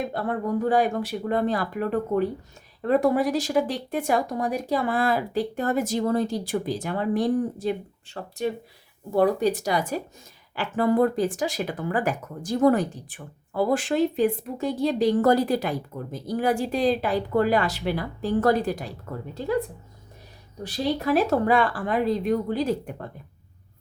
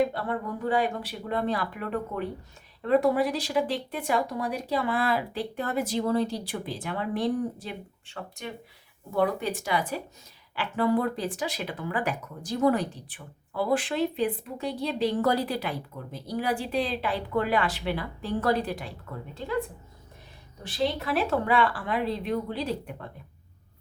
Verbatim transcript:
আমার বন্ধুরা, এবং সেগুলো আমি আপলোডও করি। এবার তোমরা যদি সেটা দেখতে চাও, তোমাদেরকে আমার দেখতে হবে জীবন ঐতিহ্য পেজ, আমার মেন যে সবচেয়ে বড় পেজটা আছে, এক নম্বর পেজটা, সেটা তোমরা দেখো, জীবন ঐতিহ্য। অবশ্যই ফেসবুকে গিয়ে বেঙ্গলিতে টাইপ করবে, ইংরাজিতে টাইপ করলে আসবে না, বেঙ্গলিতে টাইপ করবে, ঠিক আছে? তো সেইখানে তোমরা আমার রিভিউগুলি দেখতে পাবে।